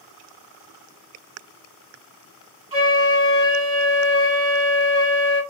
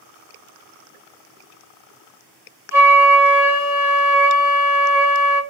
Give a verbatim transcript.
(no speech)